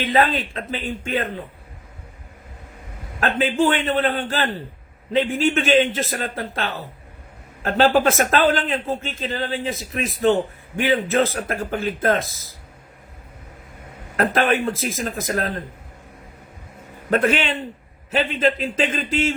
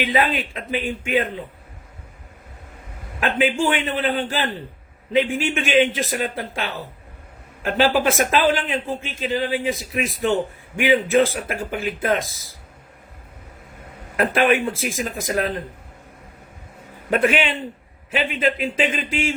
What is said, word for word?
May langit at may impyerno. At may buhay na walang hanggan na ibinibigay ang Diyos sa lahat ng tao. At mapapasa tao lang yan kung kikilalanin niya si Kristo bilang Diyos at tagapagligtas. Ang tao ay magsisi ng kasalanan. But again, having that integrity